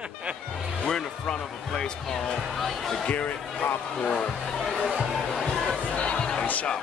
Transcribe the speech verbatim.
We're in the front of a place called the Garrett Popcorn and Shop.